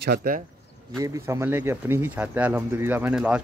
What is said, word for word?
छत है, ये भी समझ लें कि अपनी ही छत है अल्हम्दुलिल्लाह। मैंने लास्ट